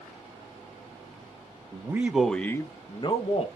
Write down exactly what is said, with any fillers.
We believe no more.